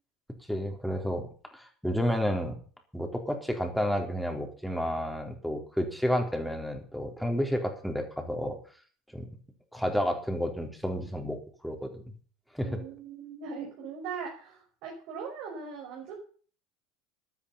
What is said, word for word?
그치. 그래서 요즘에는 뭐 똑같이 간단하게 그냥 먹지만 또 그 시간 되면은 또 탕비실 같은 데 가서 좀 과자 같은 거 좀 주섬주섬 먹고 그러거든. 음, 아니, 근데, 아니, 그러면은, 완전